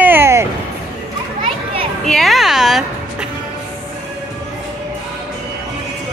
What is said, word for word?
it. I like it. Yeah.